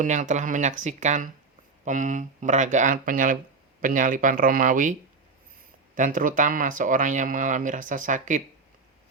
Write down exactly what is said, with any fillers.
yang telah menyaksikan pemeragaan penyalip, penyalipan Romawi, dan terutama seorang yang mengalami rasa sakit